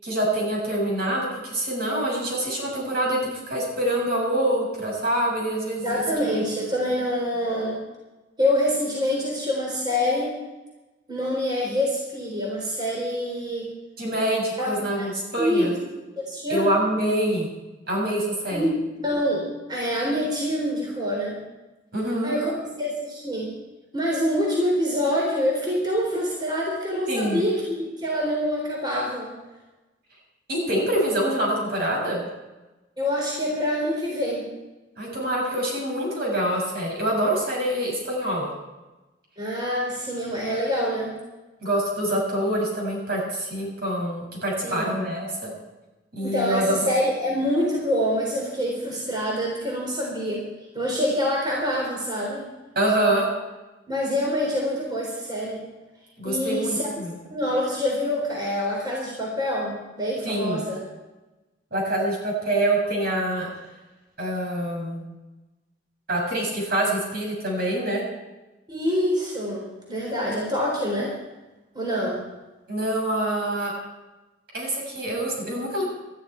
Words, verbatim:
que já tenha terminado, porque senão a gente assiste uma temporada e tem que ficar esperando a outra, sabe? E às vezes Exatamente, eu também não... Eu recentemente assisti uma série, o nome é Respire, é uma série... De médicos ah, na Espanha. Eu amei, amei essa série. Não, é a minha tia me indicou, né? Uhum. Aí eu comecei a assistir. Mas no último episódio eu fiquei tão frustrada porque eu não Sim. sabia que, que ela não acabava. E tem previsão de nova temporada? Eu acho que é pra ano que vem. Ai, tomara, porque eu achei muito legal a série. Eu adoro série espanhola. Ah, sim, é legal, né? Gosto dos atores também que participam, que participaram sim. nessa. E então, essa série é muito boa, mas eu fiquei frustrada porque eu não sabia. Eu achei que ela acabava, sabe? Aham. Uhum. Mas realmente é muito boa essa série. Gostei e muito. Série nova, você já viu é, La Casa de Papel? Bem Sim. famosa. La Casa de Papel tem a, a, a atriz que faz Respire também, né? Isso, verdade. Tóquio, né? Ou não? Não, a... essa aqui, eu, eu nunca